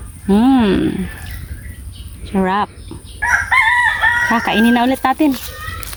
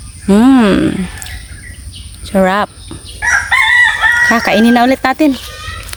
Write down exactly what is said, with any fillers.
Hmm. Sarap. Kakainin na ulit natin.